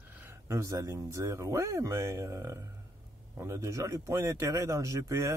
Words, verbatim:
Là, vous allez me dire, ouais, mais euh, on a déjà les points d'intérêt dans le G P S.